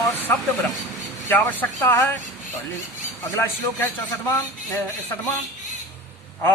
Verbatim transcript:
और शब्द ब्रह्म क्या आवश्यकता है। तो अगला श्लोक है चौसठवां इकसठवां।